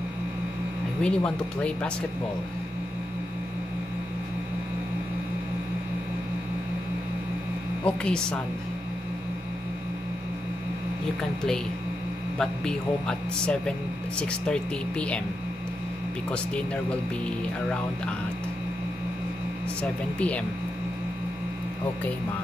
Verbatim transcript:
I really want to play basketball. Okay, son. You can play, but be home at seven six thirty p m because dinner will be around at seven p m Okay, Ma.